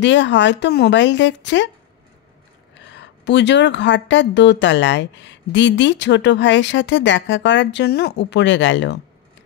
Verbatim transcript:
দিয়ে হয়তো মোবাইল দেখছে। পুজোর ঘরটা দোতলায়। দিদি ছোট ভাইয়ের সাথে দেখা করার জন্য উপরে গেল।